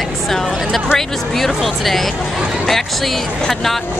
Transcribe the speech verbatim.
So, and the parade was beautiful today. I actually had not